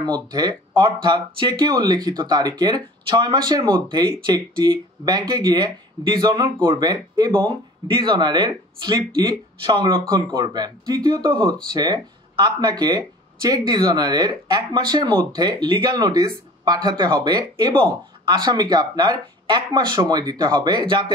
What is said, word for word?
মধ্যে অর্থাৎ চেকে উল্লেখিত তারিখের ছয় মাসের মধ্যেই চেকটি ব্যাংকে গিয়ে ডিজনার করবেন এবং ডিজনারের স্লিপটি সংরক্ষণ করবেন। তৃতীয়ত হচ্ছে আপনাকে চেক ডিজনারের এক মাসের মধ্যে লিগ্যাল নোটিশ পাঠাতে হবে এবং আসামিকে আপনার এক মাস সময় দিতে হবে যাতে